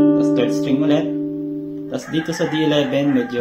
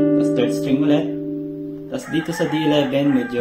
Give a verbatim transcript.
Tapos third string ulit. Tapos dito sa D eleven, medyo